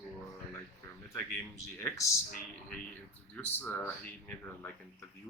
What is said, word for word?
uh, like uh, MetaGame G X. He he introduced uh, he made a, like an interview